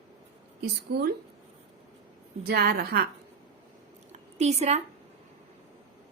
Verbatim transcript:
School जा रहा। तीसरा